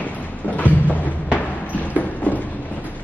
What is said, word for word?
(no speech)